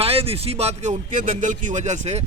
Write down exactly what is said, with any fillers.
शायद इसी बात के उनके दंगल की वजह से